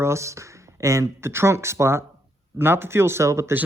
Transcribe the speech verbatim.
us. And the trunk spot, not the fuel cell, but there's